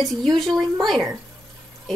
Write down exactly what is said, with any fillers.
It's usually minor.